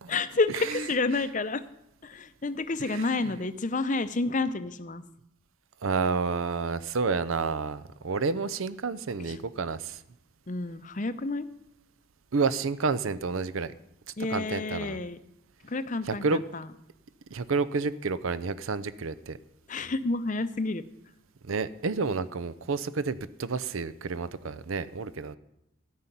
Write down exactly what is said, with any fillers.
選択肢がないから選択肢がないので一番早い新幹線にします。ああ、そうやな。俺も新幹線で行こうかな。うん、早くない？うわ、新幹線と同じくらい。ちょっと簡単やったな。これ簡単やった。ひゃくろくじゅっキロからにひゃくさんじゅっキロやってもう早すぎるね。え、でもなんかもう高速でぶっ飛ばす車とかね、おるけど